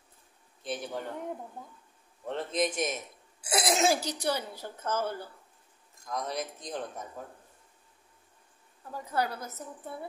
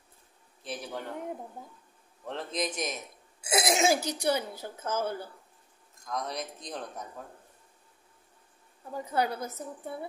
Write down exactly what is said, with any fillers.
কি হয়েছে বলো বাবা, বলো কি হয়েছে? কিচ্ছু হয়নি, সব খাওয়া হলো। খাওয়া হলে কি হলো? তারপর আবার খাওয়ার ব্যবস্থা করতে হবে।